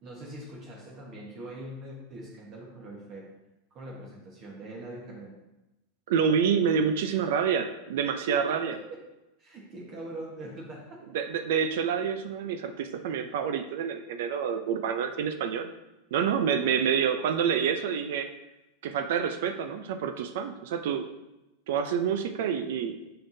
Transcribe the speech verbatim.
No sé si escuchaste también que hubo ahí un medio escándalo con lo del F E P, con la presentación de Eladio Carrera. Lo vi, me dio muchísima rabia, demasiada rabia. Qué cabrón, de verdad. De, de, de hecho, Eladio es uno de mis artistas también favoritos en el género urbano del cine español. No, no, me, me, me dio, cuando leí eso dije, qué falta de respeto, ¿no? O sea, por tus fans. O sea, tú, tú haces música y, y